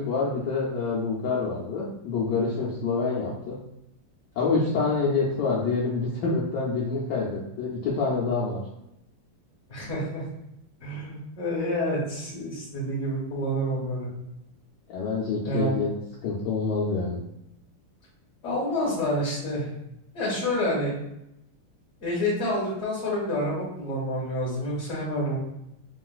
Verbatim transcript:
var. Bir de e, Bulgar vardı. Bulgar'ı şimdi Sloven yaptı. Ama üç tane ehliyeti var. Diğeri bir sebepten birini kaybetti. İki tane daha var. Evet, istediği gibi kullanır onları. Ya bence iki Yani ehliyet sıkıntı olmaz yani. almazlar işte. Ya şöyle hani ehliyeti aldıktan sonra bir de araba kullanman lazım. Yoksa hemen